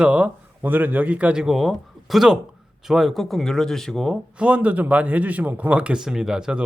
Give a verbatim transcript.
오늘은 여기까지고 구독, 좋아요 꾹꾹 눌러주시고 후원도 좀 많이 해주시면 고맙겠습니다. 저도